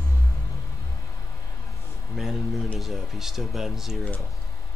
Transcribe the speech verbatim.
Man and Moon is up. He's still batting zero.